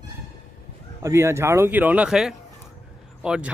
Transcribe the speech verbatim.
अभी यहाँ झाड़ों की रौनक है और